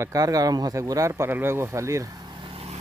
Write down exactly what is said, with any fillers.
La carga vamos a asegurar para luego salir.